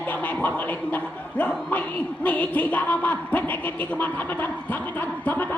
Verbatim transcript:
เดี๋ยวแม่พอดมาเล่นนะครับแล้วไม่หนีขี้กาออกมาเพชรแดงเก่งๆมันทันไม่ทันทันไม่ทันทันไม่ทัน